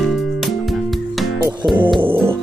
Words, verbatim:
โอ้โห